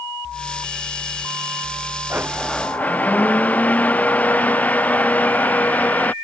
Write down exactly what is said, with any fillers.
(no speech)